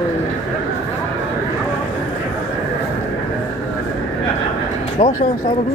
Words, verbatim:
Schau, schau, sauber gut.